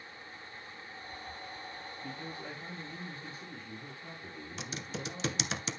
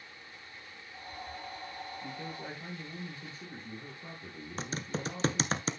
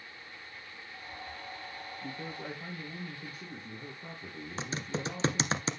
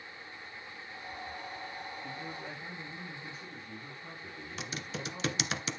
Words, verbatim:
Because I find the woman considers me her property, and it's my loss of